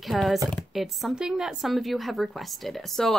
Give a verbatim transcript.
because it's something that some of you have requested. So